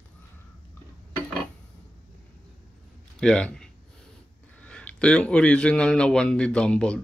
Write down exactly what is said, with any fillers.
Yan. Ito yung original na one ni Dumble.